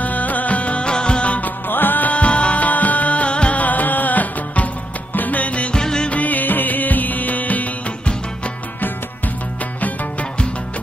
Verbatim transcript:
(no speech)